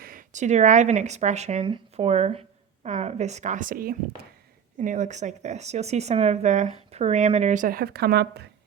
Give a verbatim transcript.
to derive an expression for uh, viscosity. And it looks like this. You'll see some of the parameters that have come up